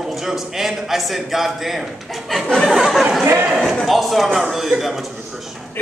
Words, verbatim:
jokes, and I said, God damn. Also, I'm not really that much of a Christian.